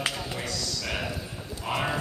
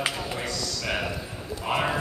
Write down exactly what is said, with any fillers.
Voice Smith. Honor